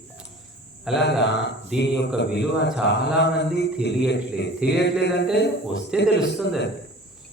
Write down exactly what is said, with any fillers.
అలాగా దీని యొక్క విలువ చాలామంది తెలియట్లేదు తెలియట్లేదంటే వస్తే తెలుస్తుంది. అది